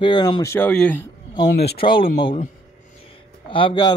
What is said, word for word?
Here, and I'm going to show you on this trolling motor. I've got